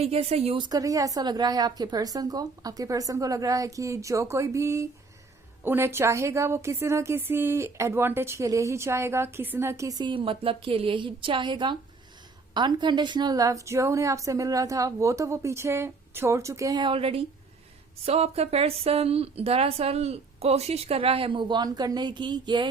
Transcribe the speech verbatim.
तरीके से यूज कर रही है ऐसा लग रहा है आपके पर्सन को। आपके पर्सन को लग रहा है कि जो कोई भी उन्हें चाहेगा वो किसी न किसी एडवांटेज के लिए ही चाहेगा, किसी न किसी मतलब के लिए ही चाहेगा। अनकंडीशनल लव जो उन्हें आपसे मिल रहा था वो तो वो पीछे छोड़ चुके हैं ऑलरेडी। सो so, आपका पर्सन दरअसल कोशिश कर रहा है मूव ऑन करने की। ये